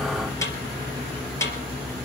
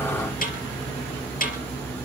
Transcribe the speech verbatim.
(no speech)